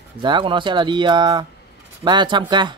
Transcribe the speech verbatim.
Giá của nó sẽ là đi uh, ba trăm k.